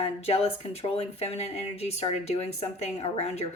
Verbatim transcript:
jealous, controlling feminine energy started doing something around your